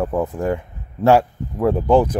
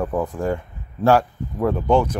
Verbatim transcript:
up off of there. Not where the boats are.